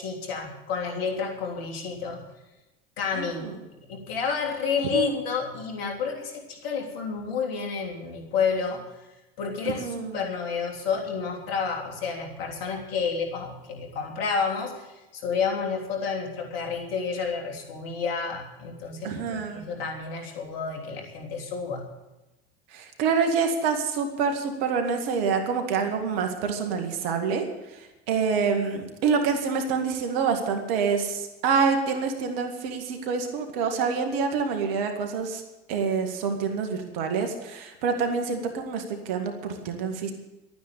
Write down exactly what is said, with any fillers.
hecha con las letras con brillito. Cami. Y quedaba re lindo y me acuerdo que a esa chica le fue muy bien en mi pueblo porque era súper novedoso y mostraba, o sea, las personas que le, que le comprábamos, subíamos la foto de nuestro perrito y ella le resubía, entonces Ajá. eso también ayudó de que la gente suba. Claro, ya está súper, súper buena esa idea, como que algo más personalizable. Eh, y lo que sí me están diciendo bastante es, ay, tiendas, tienda en físico. Y es como que, o sea, hoy en día la mayoría de cosas eh, son tiendas virtuales, pero también siento que me estoy quedando por tienda en físico.